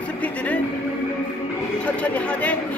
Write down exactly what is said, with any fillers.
스피드를 천천히 하되